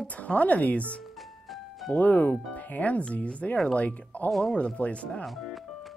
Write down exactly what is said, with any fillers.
A ton of these blue pansies. They are like all over the place now.